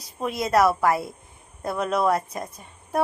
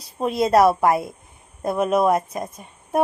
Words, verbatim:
পরিয়ে দাও পায়ে। তো বললো আচ্ছা আচ্ছা। তো